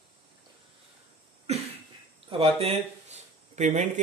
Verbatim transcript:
अब आते हैं पेमेंट के